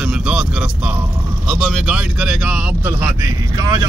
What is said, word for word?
मिर्दाद का रास्ता अब हमें गाइड करेगा अब्दुल हादी। कहाँ जा